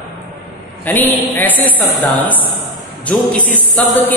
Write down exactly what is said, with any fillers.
यानी ऐसे शब्दांश जो किसी शब्द के